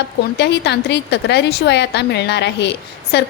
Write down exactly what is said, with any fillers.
कोणत्याही तांत्रिक तक्रारीशिवाय आता मिळणार आहे. सरकार